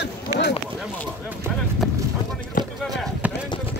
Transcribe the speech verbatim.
வேமா வா வேமா மேல கட் பண்ணி இருபது பேரே லைன்